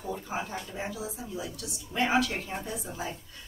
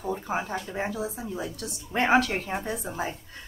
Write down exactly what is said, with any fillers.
cold contact evangelism. You like just went onto your campus and like